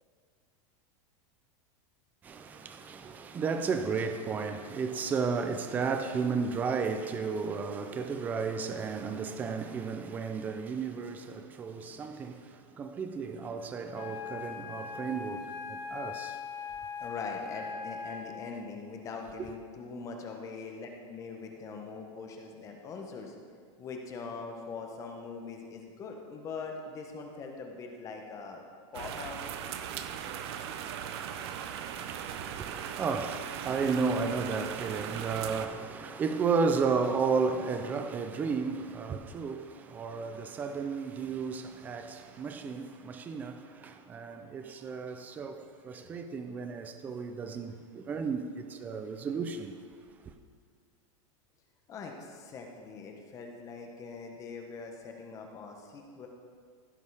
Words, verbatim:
That's a great point. It's uh, it's that human drive to uh, categorize and understand, even when the universe uh, throws something completely outside our current uh, framework at us. Right, at the, and the ending, without giving too much away, left me with uh, more questions than answers, which uh, for some movies is good, but this one felt a bit like a pop up. Oh, I know, I know that feeling. Uh, it was uh, all a, dr- a dream, uh, true, or the sudden Deus ex machine, machina, and it's uh, so frustrating when a story doesn't earn its uh, resolution. Ah, exactly, it felt like uh, they were setting up a sequel